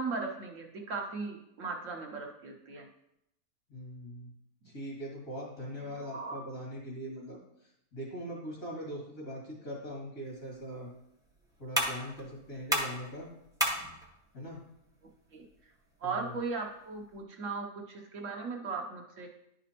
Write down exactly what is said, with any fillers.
बर्फ नहीं गिरती, काफी मात्रा में बर्फ गिरती है। हम्म, ठीक है, तो बहुत धन्यवाद आपका बताने के लिए। मतलब देखूँ, मैं पूछता हूँ अपने दोस्तों से, बातचीत करता हूँ कि ऐसा ऐसा थोड़ा प्लान कर सकते हैं क्या जाने का, है ना। ओके। और तो कोई आपको पूछना हो कुछ इसके बारे में तो आप मुझसे